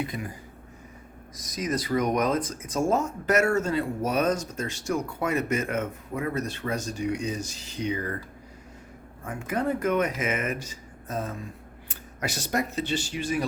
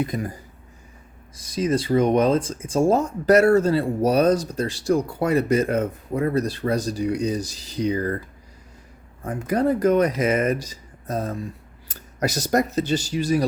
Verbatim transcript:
You can see this real well. It's it's a lot better than it was, but there's still quite a bit of whatever this residue is here. I'm gonna go ahead. Um, I suspect that just using a